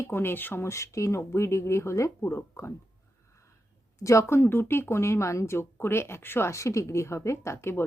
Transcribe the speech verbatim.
কোণের সমষ্টি নব্বই ডিগ্রি হলে পূরককোণ। যখন দুটি কোণের মান যোগ করে একশো আশি ডিগ্রি হবে তাকে বলে